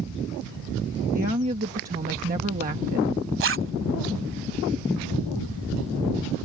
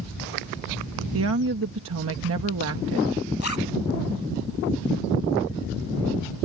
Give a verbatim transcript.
The Army of the Potomac never lacked it.